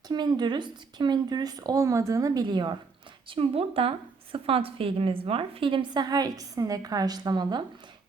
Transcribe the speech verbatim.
kimin dürüst, kimin dürüst olmadığını biliyor. Şimdi burada sıfat fiilimiz var. Fiilimsi her ikisini de karşılamalı.